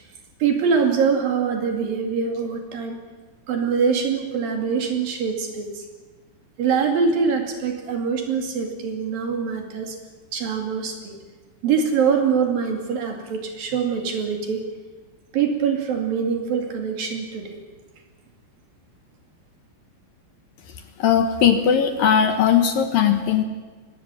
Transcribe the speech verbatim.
People observe how other behavior over time. Conversation, collaboration, shared skills. Reliability, respect, emotional safety now matters, charm or speed. This slower, more mindful approach show maturity. People from meaningful connection today. Uh, people are also connecting